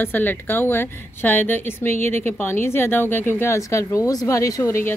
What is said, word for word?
सा लटका हुआ है। शायद इसमें ये देखें पानी ज़्यादा हो गया क्योंकि आजकल रोज़ बारिश हो रही है।